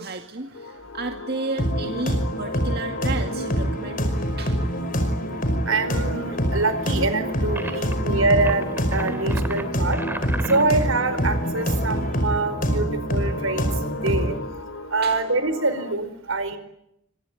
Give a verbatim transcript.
hiking. Are there any particular trails you recommend? I'm lucky enough to live near a, a national park, so I have access some uh, beautiful trails there. Uh, there is a look I